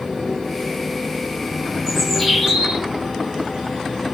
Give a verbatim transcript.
(no speech)